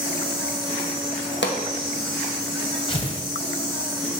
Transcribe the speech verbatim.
(no speech)